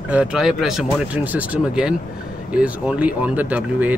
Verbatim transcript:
Uh, tire pressure monitoring system again is only on the W A